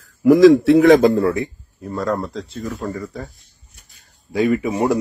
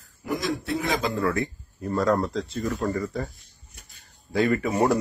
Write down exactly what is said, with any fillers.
ಮುಂದಿನ ತಿಂಗಳೇ ಬಂದು ನೋಡಿ ಈ ಮರ ಮತ್ತೆ ಚಿಗುರ್ಕೊಂಡಿರುತ್ತೆ. ದಯವಿಟ್ಟು ಮೂಢ